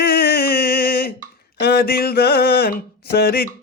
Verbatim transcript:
அதில்தான் சரித்திரம்